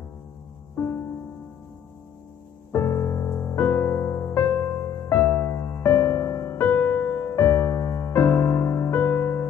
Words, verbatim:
(no speech)